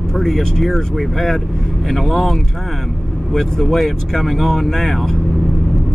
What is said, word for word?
prettiest years we've had in a long time with the way it's coming on now.